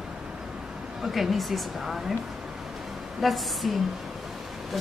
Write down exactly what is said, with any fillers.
Okay, this is the eye. Let's see.